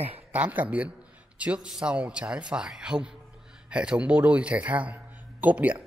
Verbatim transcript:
tám cảm biến, trước sau trái phải hông, hệ thống bô đôi thể thao, cốp điện.